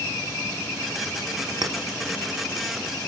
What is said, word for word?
(no speech)